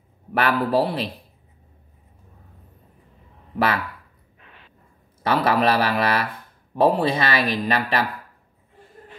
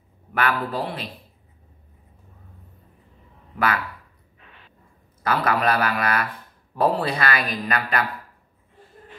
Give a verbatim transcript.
ba mươi bốn nghìn bằng tổng cộng là bằng là bốn mươi hai nghìn năm trăm.